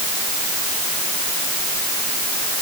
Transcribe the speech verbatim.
(no speech)